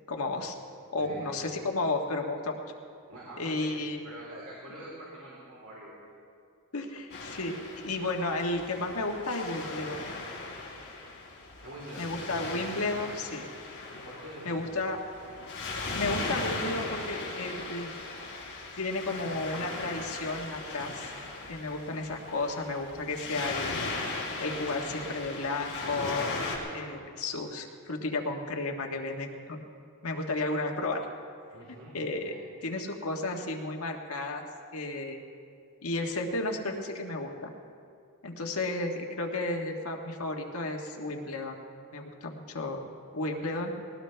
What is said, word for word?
como a vos. O no sé si como a vos, pero me gusta mucho. Ajá, ok, Y pero eh, creo que compartimos el mismo Mario. sí, y bueno, el que más me gusta es Wimbledon. ¿A Me Wimbledon? gusta Wimbledon, sí. ¿Y por qué? Me gusta, me gusta uno porque el- tiene como una tradición atrás. Y me gustan esas cosas, me gusta que sea el, el jugar siempre de blanco, eh, sus frutillas con crema que venden. Me gustaría alguna vez probar. Ujú. Eh, tiene sus cosas así muy marcadas, eh, y el césped es una superficie que me gusta. Entonces, creo que el fa- mi favorito es Wimbledon. Me gusta mucho Wimbledon.